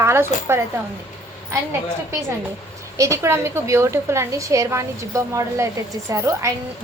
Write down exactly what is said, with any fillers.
చాలా సూపర్ అయితే ఉంది. అండ్ నెక్స్ట్ పీస్ అండి, ఇది కూడా మీకు బ్యూటిఫుల్ అండి, షేర్వాణి జిబ్బా మోడల్లో అయితే ఇచ్చేసారు. అండ్